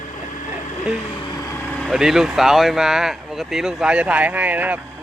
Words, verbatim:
วันนี้ลูกสาวไม่มาปกติลูกสาวจะถ่ายให้นะครับ